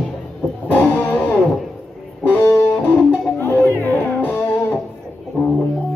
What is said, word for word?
(no speech)